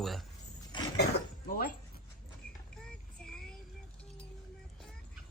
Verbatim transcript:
เลยโอ้ย